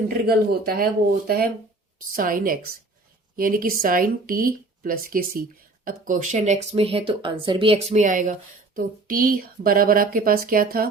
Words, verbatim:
Integral होता है वो होता है साइन एक्स, यानी कि साइन टी प्लस के सी। अब क्वेश्चन एक्स में है तो आंसर भी एक्स में आएगा। तो टी बराबर आपके पास क्या था,